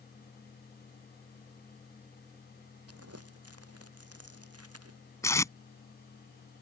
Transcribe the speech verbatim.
(no speech)